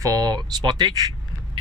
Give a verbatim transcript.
for Sportage